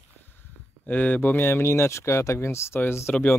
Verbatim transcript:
bo miałem lineczkę, tak więc to jest zrobione.